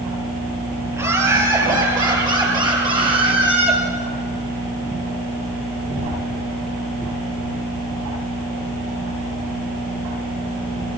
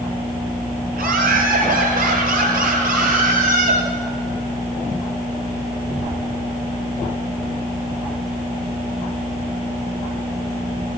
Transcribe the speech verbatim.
(no speech)